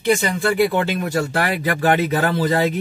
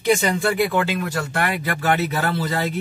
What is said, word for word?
के सेंसर के अकॉर्डिंग वो चलता है। जब गाड़ी गर्म हो जाएगी